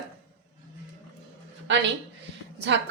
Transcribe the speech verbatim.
आणि झाक